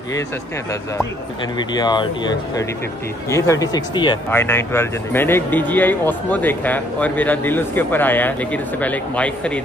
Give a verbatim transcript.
ये सस्ते हैं दस हज़ार। Nvidia R T x thirty fifty, ये थर्टी सिक्सटी है। I nine twelve generation. मैंने एक डी जी आई ऑस्मो देखा है और मेरा दिल उसके ऊपर आया है, लेकिन उससे पहले एक माइक खरीद